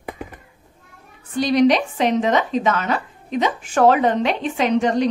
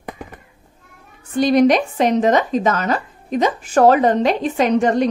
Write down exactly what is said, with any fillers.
സ്ലീവിന്റെ centre ഇതാണ്. ഇത് ഷോൾഡറിന്റെ ഈ സെന്ററിൽ